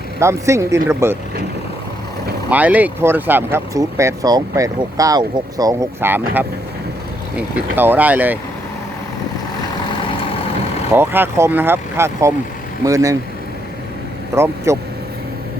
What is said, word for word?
ดำซิ่งดินระเบิดหมายเลขโทรศัพท์ครับศูนย์ แปด สอง แปด หก เก้า หก สอง หก สามนะครับนี่ติดต่อได้เลยขอค่าคอมนะครับค่าคอมหมื่นหนึ่งพร้อมจบ